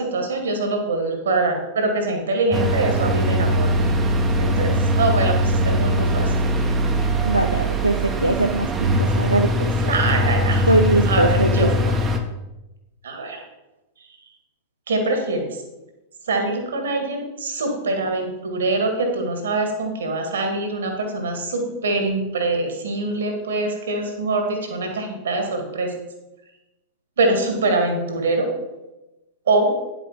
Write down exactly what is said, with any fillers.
situación yo solo puedo ir cuadrando, pero que sea inteligente y es coordinador. Entonces, no me lo pusiste muy A ver, yo. A ver. ¿Qué prefieres? ¿Salir con alguien súper aventurero que tú no sabes con qué va a salir? Una persona súper impredecible, pues que es, mejor dicho, una cajita de sorpresas, pero súper aventurero. ¿O